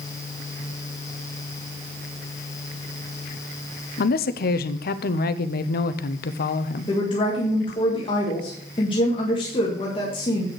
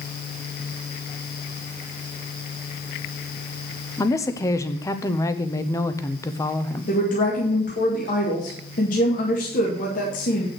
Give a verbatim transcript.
On this occasion, Captain Wragge made no attempt to follow him. They were dragging him toward the idols, and Jim understood what that seemed